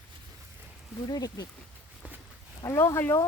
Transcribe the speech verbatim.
ดูด้วยเด็กๆฮัลโหลฮัลโหล